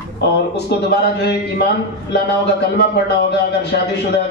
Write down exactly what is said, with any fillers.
और उसको दोबारा जो है ईमान लाना होगा, कलमा पढ़ना होगा। अगर शादीशुदा